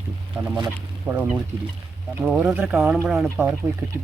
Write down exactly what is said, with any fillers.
കാരണം മണപ്പുഴ ഒന്നുകൂടി തിരി നമ്മൾ ഓരോരുത്തരെ കാണുമ്പോഴാണ് ഇപ്പോൾ അവരെ പോയി കെട്ടി